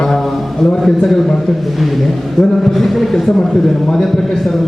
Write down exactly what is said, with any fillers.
ಹಲವಾರು ಕೆಲಸಗಳು ಮಾಡ್ಕೊಂಡು ಬಂದಿದ್ದೀನಿ. ಇವಾಗ ನಾನು ಪತ್ರಿಕೆಯಲ್ಲಿ ಕೆಲಸ ಮಾಡ್ತಿದ್ದೆ. ನಮ್ಮ ಮಾದೇವ್ ಪ್ರಕಾಶ್ ಸರ್